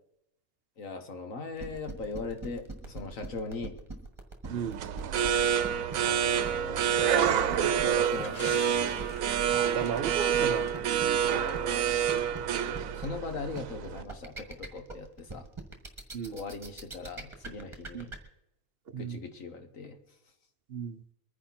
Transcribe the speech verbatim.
いやその前やっぱ言われてその社長に、うん、その場でありがとうございましたペコペコってやってさ、うん、終わりにしてたら次の日にぐちぐち言われて、うん